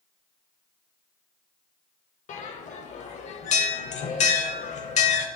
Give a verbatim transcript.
(no speech)